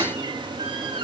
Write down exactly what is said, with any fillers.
(no speech)